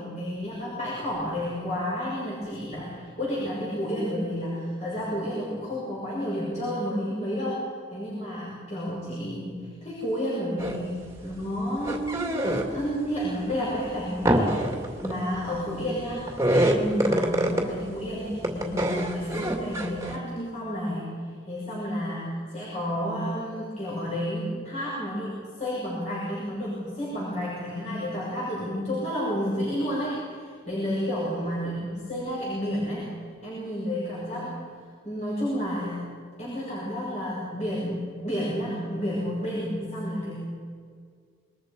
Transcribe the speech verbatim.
cái, a, bãi cỏ đẹp quá ấy, nên là chị lại quyết định là đi Phú Yên, bởi vì là thật ra Phú Yên nó cũng không có quá nhiều điểm chơi mấy mấy đâu. Thế nhưng mà, kiểu, chị thích Phú Yên bởi vì nó, kiểu, thân thiện, nó đẹp ấy, cảnh nó đẹp. Mà ở Phú Yên nhá, ừm, ở Phú Yên thì thường là sẽ có cái cái tháp Nghinh Phong này, thế xong là sẽ có, ưm, kiểu, ở đấy tháp nó được xây bằng gạch ấy, nó được xếp bằng gạch thành hai cái tòa tháp dựng trông rất là hùng vĩ luôn ấy. Đến đấy, kiểu, mà được xây ngay cạnh biển ấy, em nhìn thấy cảm giác nói chung là em sẽ cảm giác là biển biển nhá, biển một bên, xong rồi cái